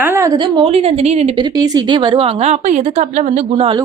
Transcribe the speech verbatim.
நாளாகுது மௌலி நந்தினி ரெண்டு பேரும் பேசிக்கிட்டே வருவாங்க. அப்ப எதுக்காப்புல வந்து குணாலும்